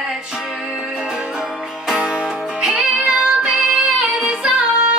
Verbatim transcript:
True.